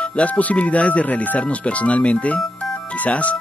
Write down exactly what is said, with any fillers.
las posibilidades de realizarnos personalmente, quizás